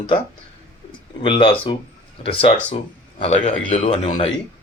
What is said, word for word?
అంతా villas, resorts, అలాగే ఇల్లులు అన్నీ ఉన్నాయి.